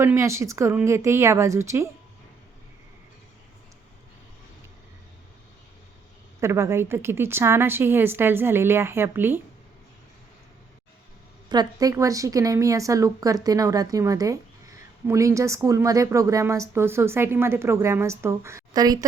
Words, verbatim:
पण मी अशीच करून घेते या बाजूची। तर बघा इथं किती छान अशी हेअरस्टाईल झालेली आहे आपली। प्रत्येक वर्षी की नाही मी असा लुक करते नवरात्रीमध्ये। मुलींच्या स्कूलमध्ये प्रोग्राम असतो, सोसायटीमध्ये प्रोग्राम असतो, तर इथं